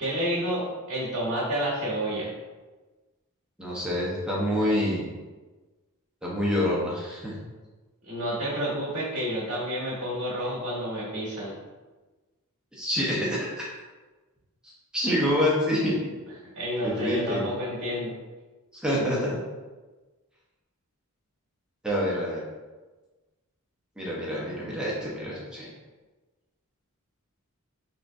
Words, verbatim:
¿Qué le dijo el tomate a la cebolla? No sé, está muy, está muy llorona. No te preocupes que yo también me pongo rojo cuando me pisan. Che, che, ¿cómo así? Ey, no Qué sé, yo triste. tampoco entiendo. A ver, a ver. Mira, mira, mira, mira este, mira este.